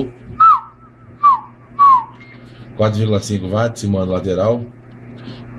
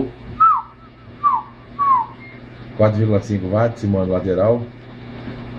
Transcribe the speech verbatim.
quatro vírgula cinco watts, mando lateral.